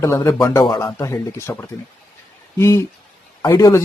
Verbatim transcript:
ಅಂದ್ರೆ ಬಂಡವಾಳ ಅಂತ ಹೇಳಲಿಕ್ಕೆ ಇಷ್ಟಪಡ್ತೀನಿ. ಈ ಐಡಿಯಾಲಜಿ